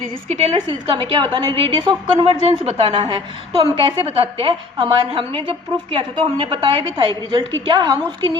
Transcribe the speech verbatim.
जिसकी Taylor series का हमें क्या बताना है, रेडियस ऑफ कन्वर्जेंस बताना है। तो हम कैसे बताते हैं, हमारे हमने जब प्रूफ किया था तो हमने बताया भी था एक रिजल्ट की क्या हम उसकी